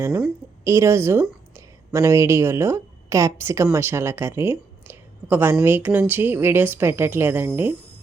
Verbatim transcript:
ఈరోజు మన వీడియోలో క్యాప్సికమ్ మసాలా కర్రీ ఒక వన్ వీక్ నుంచి వీడియోస్ పెట్టట్లేదండి.